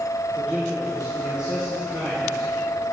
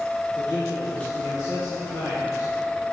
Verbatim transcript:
The ducal experiences matters.